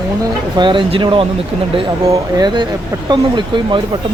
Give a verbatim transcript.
മൂന്ന് fire engine ഇവിടെ വന്ന് നിൽക്കുന്നുണ്ട്. അപ്പോൾ ഏത് പെട്ടെന്ന് വിളിക്കുകയും അവർ പെട്ടെന്ന്